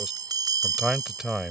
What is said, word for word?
From time to time,